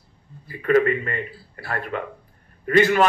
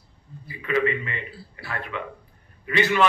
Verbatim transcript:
it could have been made in Hyderabad. The reason why